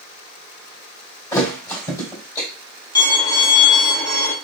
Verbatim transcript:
(no speech)